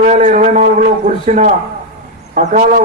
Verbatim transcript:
వేల ఇరవై నాలుగులో కురిసిన అకాల